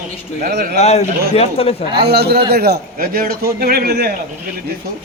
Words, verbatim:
আল্লাহ